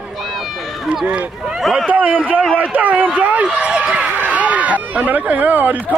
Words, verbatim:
He did. Right there, M J. Right there, M J. Hey, man, I can't hear all these calls.